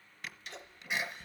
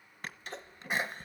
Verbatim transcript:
(no speech)